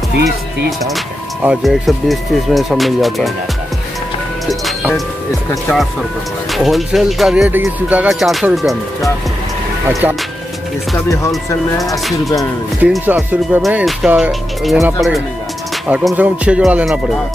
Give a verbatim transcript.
बीस तीस और जो एक सौ बीस तीस में सब मिल जाता है। इसका चार सौ रुपये होलसेल का रेट इस जूता का चार सौ रुपये में। अच्छा, इसका भी होलसेल में अस्सी रुपये में, तीन सौ अस्सी रुपये में इसका लेना पड़ेगा और कम से कम छः जोड़ा लेना पड़ेगा।